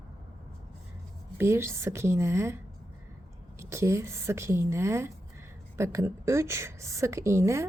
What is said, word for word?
Bir sık iğne, iki sık iğne, bakın üç sık iğne